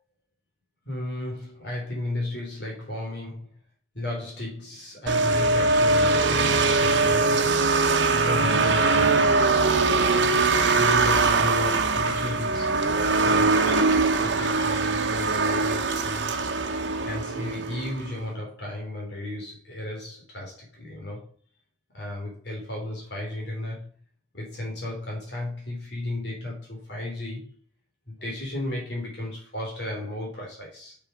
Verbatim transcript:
Hmm, I think industries like farming, logistics, and manufacturing become more automated, giving us more opportunities and efficiency tools in the industry can save a huge amount of time and reduce errors drastically, you know. Uh, with help of this five G internet, with sensor constantly feeding data through five G, decision making becomes faster and more precise.